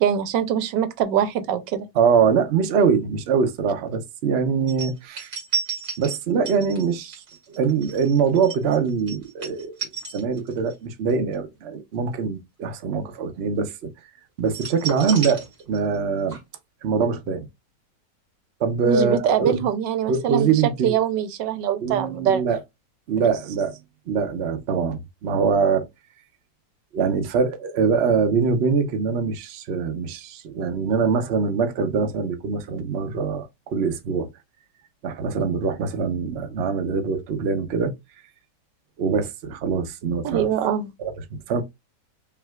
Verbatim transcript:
يعني عشان انتوا مش في مكتب واحد او كده؟ اه لا مش قوي مش قوي الصراحة، بس يعني بس لا يعني مش ال- الموضوع بتاع ال- الزمايل وكده لا مش مضايقني قوي يعني، ممكن يحصل موقف او اتنين بس، بس بشكل عام لا، ما الموضوع مش مضايقني. طب مش آه، بتقابلهم يعني مثلا قولي لي انت. بشكل يومي شبه لو انت لا لا لا مدرس؟ لا لا طبعا، ما هو يعني الفرق بقى بيني وبينك ان انا مش مش يعني ان انا مثلا المكتب ده مثلا بيكون مثلا مره كل اسبوع، احنا مثلا بنروح مثلا نعمل ريبورت وبلان وكده وبس خلاص، انه ف- ايوه اه. فأنا مش فاهم.